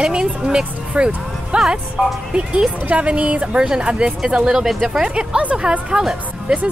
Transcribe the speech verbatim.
and it means mixed fruit. But the East Javanese version of this is a little bit different. It also has calips. This is